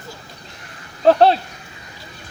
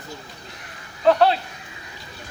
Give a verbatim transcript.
Hoy!